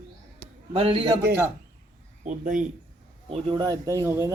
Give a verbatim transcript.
ਬਰੜੀ ਦਾ ਪੱਠਾ ਉਦਾਂ ਹੀ ਉਹ ਜੋੜਾ ਇਦਾਂ ਹੀ ਹੋਵੇ ਨਾ